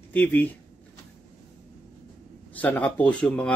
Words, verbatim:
T V saan nakapost yung mga